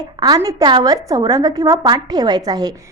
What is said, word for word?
आणि त्यावर चौरंग किंवा पाट ठेवायचा आहे.